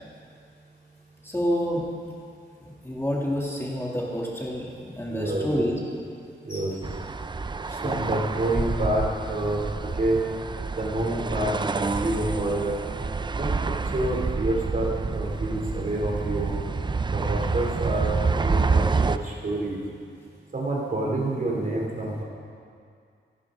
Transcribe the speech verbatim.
So, what you were saying about the hostel and the stories. Yes. So the growing part, uh, okay, the moment that I'm feeling or don't put your fears that uh, feels away of you. The hostels are full of such stories. Someone calling your name from